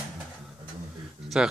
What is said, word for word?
자,